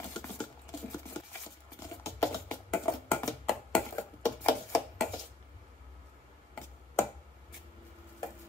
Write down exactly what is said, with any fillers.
(no speech)